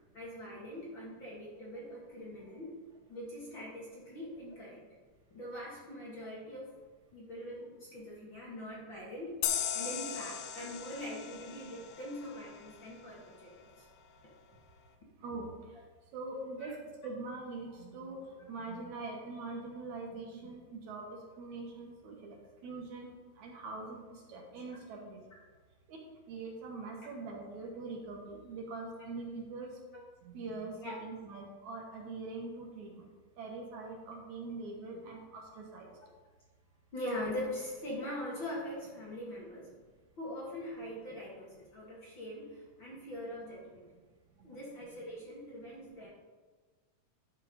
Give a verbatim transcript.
as violent, unpredictable, or criminal, which is statistically incorrect. The vast majority of people with schizophrenia are not violent and, in fact, are more likely to be victims of violence than perpetrators. Oh, so this stigma leads to marginali- marginalization, job discrimination, social exclusion, and housing insta- instability. It creates a massive barrier to recovery because individuals fear seeking help or adhering to treatment, terrified of being labeled and ostracized. Yeah, the stigma also affects family members who often hide the diagnosis out of shame and fear of judgment. This isolation prevents them